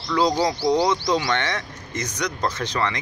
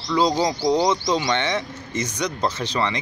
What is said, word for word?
लोगों को तो मैं इज्जत बख्शवाने